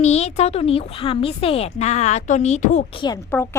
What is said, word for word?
นี้เจ้าตัวนี้ความพิเศษนะคะตัวนี้ถูกเขียนโปรแกรม